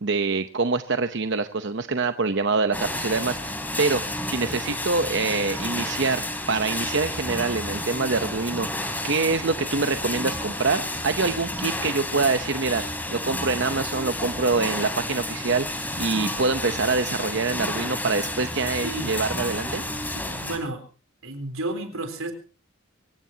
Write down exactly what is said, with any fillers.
de cómo está recibiendo las cosas, más que nada por el llamado de las artes y demás. Pero si necesito eh, iniciar, para iniciar en general en el tema de Arduino, ¿qué es lo que tú me recomiendas comprar? ¿Hay algún kit que yo pueda decir, mira, lo compro en Amazon, lo compro en la página oficial y puedo empezar a desarrollar en Arduino para después ya eh, llevarme adelante? Bueno, yo mi proceso